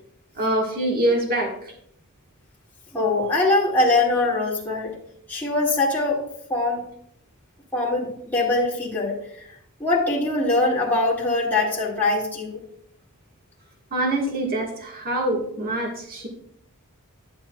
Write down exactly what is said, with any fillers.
a few years back. Oh, I love Eleanor Roosevelt. She was such a form, formidable figure. What did you learn about her that surprised you? Honestly, just how much she